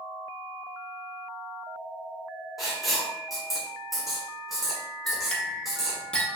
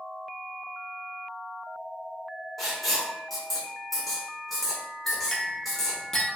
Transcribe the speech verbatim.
(no speech)